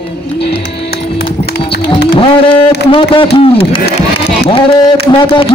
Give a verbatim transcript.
भारत माता की, भारत माता की।